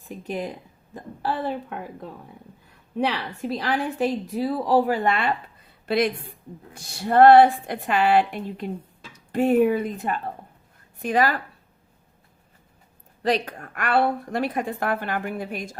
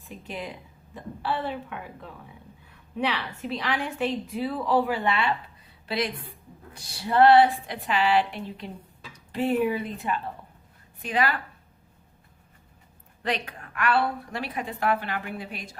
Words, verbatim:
to get the other part going. Now, to be honest, they do overlap, but it's just a tad and you can barely tell. See that? Like, I'll, let me cut this off and I'll bring the page